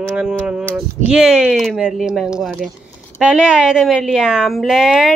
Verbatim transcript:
ये मेरे लिए मैंगो आ गया। पहले आए थे मेरे लिए आमलेट।